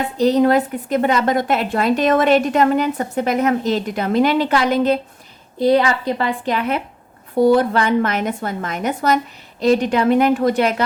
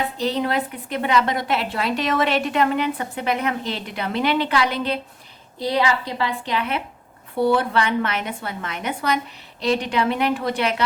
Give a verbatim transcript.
A inverse किसके बराबर होता है, adjoint A over A determinant. सबसे पहले हम ए डिटर्मिनेंट निकालेंगे। ए आपके पास क्या है, four one minus one minus one, ए डिटर्मिनेंट हो जाएगा